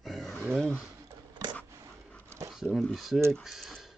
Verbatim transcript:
There we go. seventy-six.